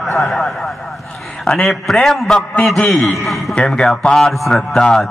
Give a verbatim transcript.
અને પ્રેમ ભક્તિથી કેમ કે અપાર શ્રદ્ધા